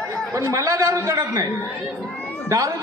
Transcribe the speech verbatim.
पण मला दारू चढत नाही. दारू